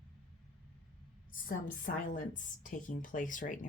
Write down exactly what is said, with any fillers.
some silence taking place right